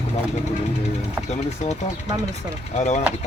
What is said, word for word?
طبعا باكل رنجة. بتعمل السلطة؟ بعمل السلطة. اه لو انا كنت